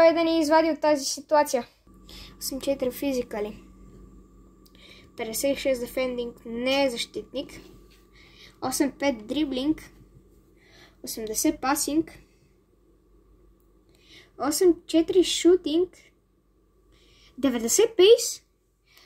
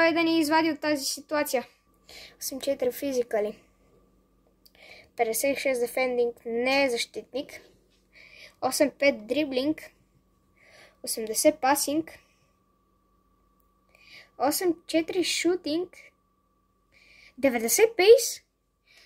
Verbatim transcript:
da ni izvadi u тази situacija. Osim četiri fizikali. pedeset šest defending, ne zaštitnik. osam pet dribbling. osemdeset passing. osam četiri shooting. devedeset pace.